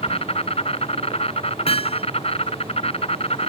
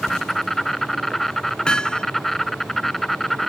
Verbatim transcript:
(no speech)